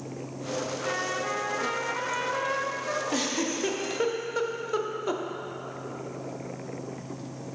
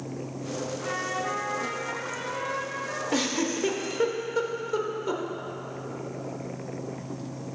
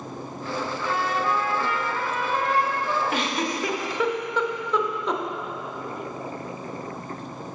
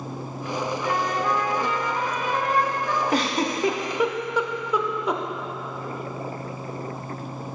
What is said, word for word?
(no speech)